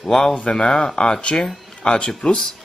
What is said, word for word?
O A V M A, A C, A C plus,